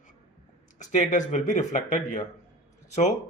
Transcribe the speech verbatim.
status will be reflected here. So